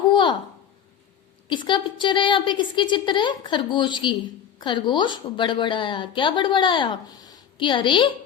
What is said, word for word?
हुआ? किसका पिक्चर है यहाँ पे? किसकी चित्र है? खरगोश की। खरगोश बड़बड़ाया। क्या बड़बड़ाया? कि अरे